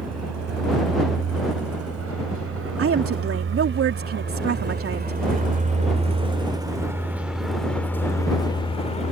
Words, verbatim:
I am to blame. No words can express how much I am to blame.